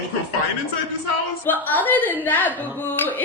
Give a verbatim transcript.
Fine inside this house? But other than that, boo-boo,